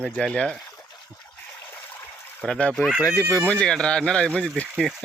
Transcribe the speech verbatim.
ஜாலியாக பிரதாப் பிரதீப் மூஞ்சி காட்டுறா, என்னடா மூஞ்சி தெரியும்.